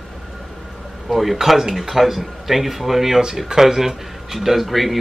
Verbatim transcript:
Oh, your cousin, your cousin. Thank you for putting me on to your cousin. She does great music.